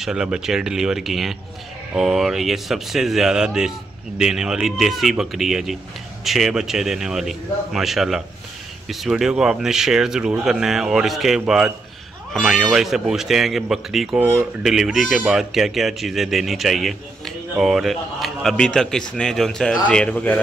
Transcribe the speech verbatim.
माशाल्लाह बच्चे डिलीवर किए हैं और ये सबसे ज़्यादा दे, देने वाली देसी बकरी है जी, छः बच्चे देने वाली माशाल्लाह। इस वीडियो को आपने शेयर ज़रूर करना है और इसके बाद हमायों भाई से पूछते हैं कि बकरी को डिलीवरी के बाद क्या क्या चीज़ें देनी चाहिए। और अभी तक इसने जो सा ज़ेर वगैरह